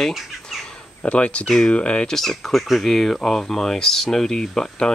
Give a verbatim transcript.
I'd like to do uh, just a quick review of my Snody Black Diamond